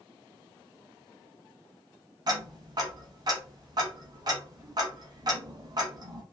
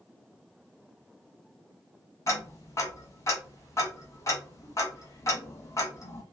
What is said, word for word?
(no speech)